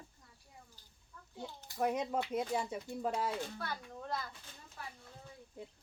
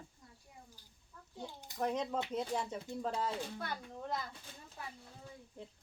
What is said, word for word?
คอยเฮ็ดบ่เผ็ดยานเจ้ากินบ่ได้ปั่นหนูล่ะกินน้ำปั่นหนูเลยเผ็ด